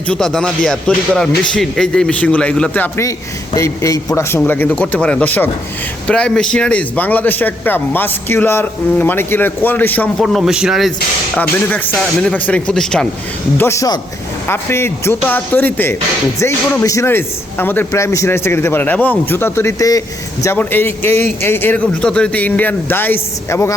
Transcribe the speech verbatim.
জুতা দানা দিয়া তৈরি করার মেশিন, এই যে মেশিনগুলো, এইগুলোতে আপনি এই এই প্রোডাকশনগুলো কিন্তু করতে পারেন দর্শক। প্রায় মেশিনারিজ বাংলাদেশে একটা মাস্কিউলার মানে কি কোয়ালিটি সম্পন্ন মেশিনারিজ ম্যানুফ্যাকচার ম্যানুফ্যাকচারিং প্রতিষ্ঠান দর্শক। আপনি জুতা তৈরিতে যেই কোনো মেশিনারিজ আমাদের প্রায় মেশিনারিজ থেকে নিতে পারেন, এবং জুতা তৈরিতে যেমন এই এই এই এরকম জুতা তৈরিতে ইন্ডিয়ান ডাইস এবং